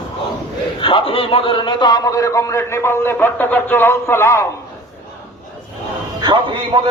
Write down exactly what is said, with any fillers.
সাথী মোদের নেতা আমাদের কমরেড নেপাল ভট্টাচার্য লাল সালাম। সাথী মোদের